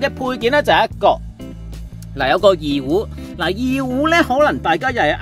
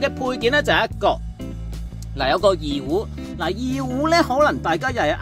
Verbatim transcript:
嘅配件咧就係一個嗱，有個二胡嗱，二胡咧可能大家又係